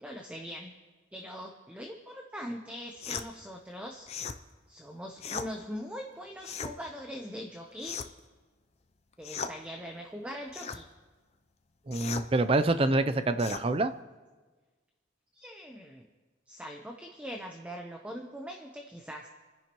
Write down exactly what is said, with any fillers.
yo lo sé bien, pero lo importante es que nosotros somos unos muy buenos jugadores de jockey. ¿Te gustaría verme jugar al jockey? Mm, ¿Pero para eso tendré que sacarte de la jaula? Hmm, salvo que quieras verlo con tu mente, quizás.